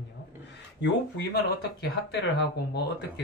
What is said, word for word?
요 부위만 어떻게 확대를 하고 뭐 어떻게